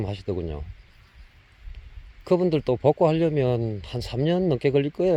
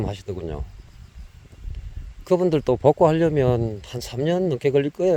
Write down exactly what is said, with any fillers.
하시더군요. 그분들도 복구하려면 한 삼 년 넘게 걸릴 거예요.